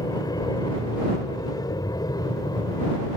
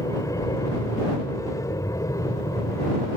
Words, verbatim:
(no speech)